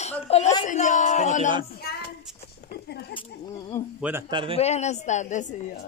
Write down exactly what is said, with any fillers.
Hola, señor. Hola. Buenas tardes. Buenas tardes, señor.